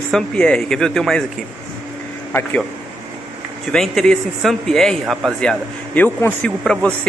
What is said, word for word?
Saint-Pierre, quer ver? Eu tenho mais aqui. Aqui, ó. Se tiver interesse em Saint-Pierre, rapaziada, eu consigo pra você